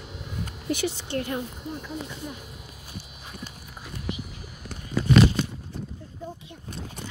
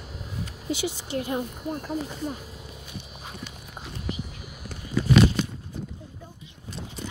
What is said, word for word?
We should scare him. Come on, come on, come on.